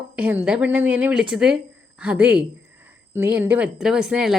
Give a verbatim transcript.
എന്താ പെണ്ണെ നീ എന്നെ വിളിച്ചത്? അതേ, നീ എൻ്റെ എത്ര വയസ്സിനല്ല